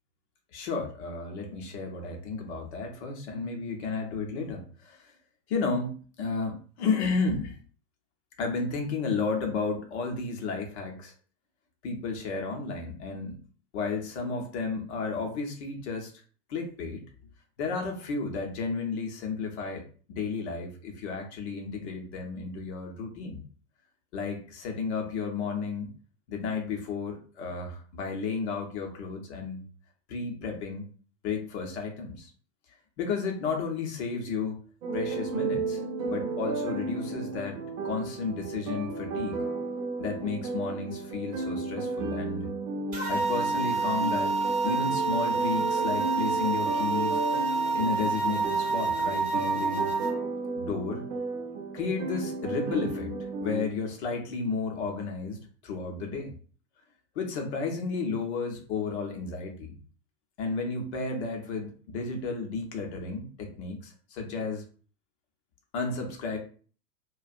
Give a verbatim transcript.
Sure, uh, let me share what I think about that first, and maybe you can add to it later. You know, uh, I've been thinking a lot about all these life hacks people share online, and while some of them are obviously just clickbait, there are a few that genuinely simplify daily life if you actually integrate them into your routine, like setting up your morning the night before uh, by laying out your clothes and pre prepping breakfast items. Because it not only saves you precious minutes, but also reduces that constant decision fatigue that makes mornings feel so stressful. And I personally found that even small tweaks like placing your keys in a designated spot right near the door create this ripple effect where you're slightly more organized throughout the day, which surprisingly lowers overall anxiety. And when you pair that with digital decluttering techniques such as unsubscribe